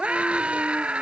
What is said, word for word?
(no speech)